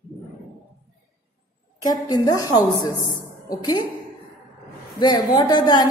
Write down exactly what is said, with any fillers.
kept in the houses. Okay, where what are the